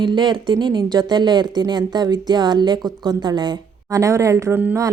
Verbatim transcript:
ಇಲ್ಲೇ ಇರ್ತೀನಿ ನಿನ್ನ ಜೊತೆಲ್ಲೇ ಇರ್ತೀನಿ ಅಂತ ವಿದ್ಯಾ ಅಲ್ಲೇ ಕುತ್ಕೊತಾಳೆ. ಮನೆಯವ್ರು ಎಲ್ರೂ